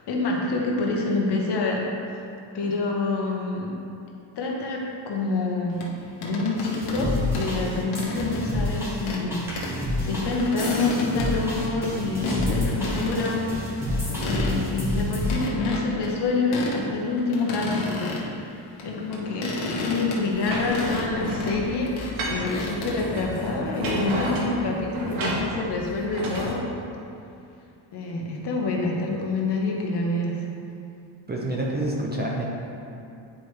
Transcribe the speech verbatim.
Es más, creo que por eso la empecé a ver. Pero mm, trata como de un chico que al principio no sabe si está enfermo, si está loco, si está en locura. Y la cuestión es que no se resuelve hasta el último capítulo. Es como que estoy intrigada toda la serie, pero súper atrapada. Y en el último capítulo no se resuelve todo. Eh, está buena, te recomendaría que la veas. Pues mira que se escucha.